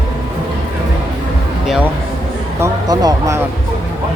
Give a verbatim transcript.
เดี๋ยวต้องตอนออกมาก่อน